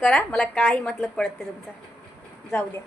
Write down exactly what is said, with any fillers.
करा, मला काही मतलब पडत नाही तुमचा, जाऊ द्या.